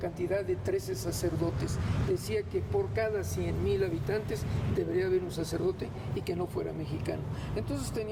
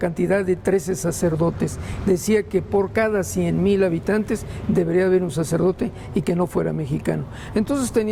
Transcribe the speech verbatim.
cantidad de trece sacerdotes. Decía que por cada cien mil habitantes debería haber un sacerdote y que no fuera mexicano. Entonces tenía